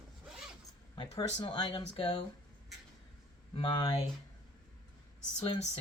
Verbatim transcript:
my personal items go, my swimsuit.